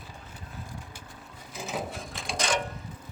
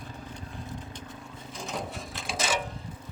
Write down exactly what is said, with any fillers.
(no speech)